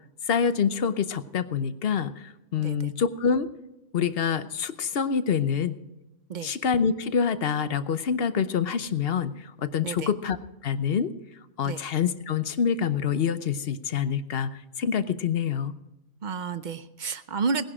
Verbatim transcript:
쌓여진 추억이 적다 보니까 음 네네. 쪼끔 우리가 '숙성이 되는 네. 시간이 필요하다.'라고 생각을 좀 하시면 어떤 네네. 조급함보다는 어 네. '자연스러운 친밀감으로 이어질 수 있지 않을까.' 생각이 드네요. 아 네. 아무래도